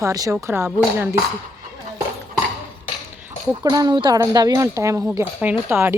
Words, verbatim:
ਫਰਸ਼ ਉਹ ਖਰਾਬ ਹੋਈ ਜਾਂਦੀ ਸੀ। ਕੁੱਕੜਾਂ ਨੂੰ ਤਾੜਨ ਦਾ ਵੀ ਹੁਣ ਟਾਈਮ ਹੋ ਗਿਆ, ਆਪਾਂ ਇਹਨੂੰ ਤਾੜ